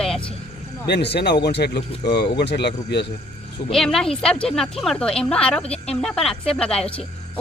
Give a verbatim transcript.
ગયા છે બેન શેના ઓગણસાઠ ઓગણસાઠ લાખ રૂપિયા છે એમના હિસાબ જે નથી મળતો એમનો આરોપ એમના પર આક્ષેપ લગાયો છે।